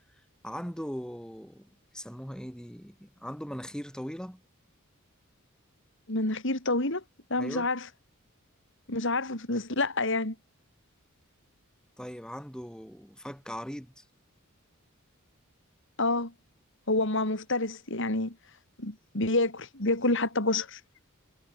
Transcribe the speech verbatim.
عنده بيسموها ايه دي، عنده مناخير طويلة. مناخير طويلة؟ لا مش ايوه. عارفة. مش عارفة بس لا يعني. طيب عنده فك عريض. اه. هو ما مفترس يعني، بياكل بياكل حتى بشر.